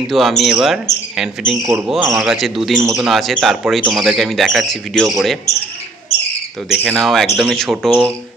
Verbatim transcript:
কিন্তু আমি এবার হ্যান্ড ফিটিং করব। আমার কাছে দুদিন মতন আছে, তারপরেই তোমাদেরকে আমি দেখাচ্ছি ভিডিও করে। তো দেখে নাও, একদমই ছোট